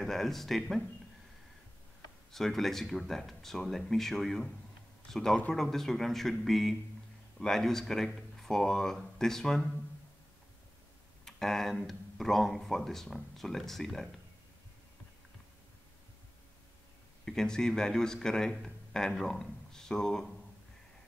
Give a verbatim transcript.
the else statement. So it will execute that. So let me show you. So the output of this program should be values correct for this one and wrong for this one. So let's see that. You can see value is correct and wrong. So